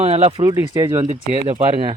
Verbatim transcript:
நல்லா fruiting stage வந்துடுச்சு. இதை பாருங்கள்.